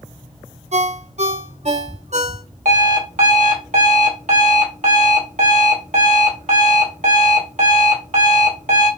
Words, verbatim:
(no speech)